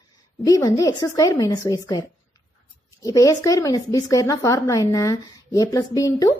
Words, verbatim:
b வந்து x square minus y square. இப்போ a square minus b ஸ்கொயர்னா formula என்ன? a plus b into